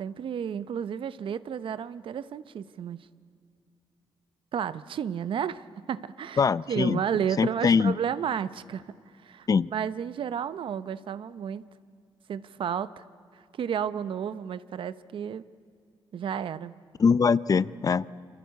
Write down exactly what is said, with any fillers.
Sempre, inclusive as letras eram interessantíssimas. Claro, tinha, né? Claro, Tinha tinha. uma letra Sempre mais tem. problemática. Sim. Mas em geral não, eu gostava muito. Sinto falta. Queria algo novo, mas parece que já era. Não vai ter, é.